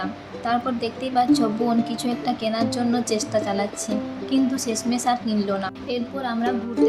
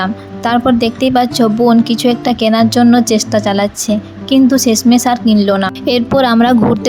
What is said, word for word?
তারপর দেখতেই পাচ্ছ বোন কিছু একটা কেনার জন্য চেষ্টা চালাচ্ছে, কিন্তু শেষমেশ আর কিনলো না। এরপর আমরা ঘুরতে